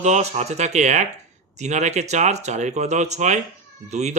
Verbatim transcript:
দশ, হাতে থাকে এক, তিন আর একে চার, চারের কয় দশ ছয়, দুই